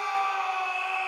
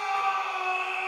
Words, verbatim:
(no speech)